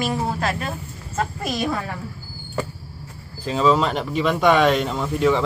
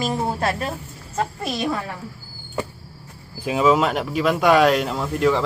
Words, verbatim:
Minggu tak ada. Sepi malam. Saya dengan Abang Mat nak pergi pantai, nak buat video kat